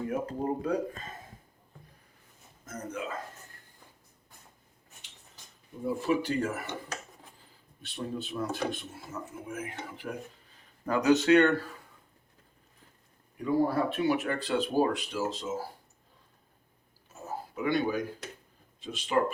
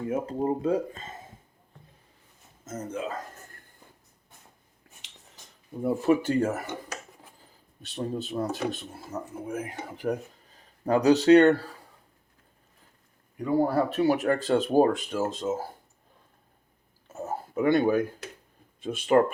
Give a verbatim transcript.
me up a little bit. And uh, we're going to put the, uh, let me swing this around too so I'm not in the way, okay? Now this here, you don't want to have too much excess water still, so, uh, but anyway, just start